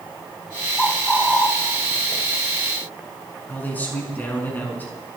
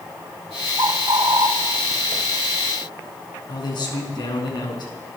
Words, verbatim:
How they sweep down and out.